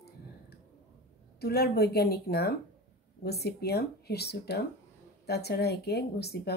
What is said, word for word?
তুলার বৈজ্ঞানিক নাম গসিপিয়াম হিরসুটাম, তাছাড়া একে গসিপিয়াম